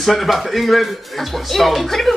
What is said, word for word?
Centre back for England. He's got stone.